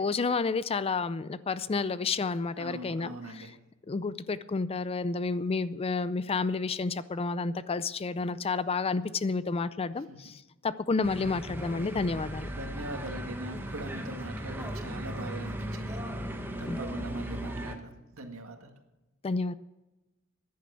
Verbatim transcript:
భోజనం అనేది చాలా పర్సనల్ విషయం అన్నమాట అవును. ఎవరికైనా. అవునండి. గుర్తుపెట్టుకుంటారు. ఎంత మీ మీ ఆహ్, మీ ఫ్యామిలీ విషయం చెప్పడం, అదంతా కలిసి చేయడం నాకు చాలా బాగా అనిపించింది మీతో మాట్లాడడం. తప్పకుండా మళ్ళీ మాట్లాడదామండి. ధన్యవాదాలు. ధన్యవాదాలండి. నాకు కూడా మీతో మాట్లాడడం చాలా బాగా అనిపించింది. తప్పకుండా మళ్ళీ మాట్లాడదాం. ధన్యవాదాలు. ధన్యవాదాలు.